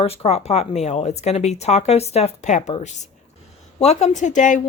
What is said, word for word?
first crock pot meal. It's going to be taco stuffed peppers. Welcome to day